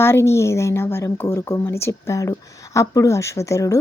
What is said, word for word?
వారిని ఏదైనా వరం కోరుకోమని చెప్పాడు. అప్పుడు అశ్వత్థరుడు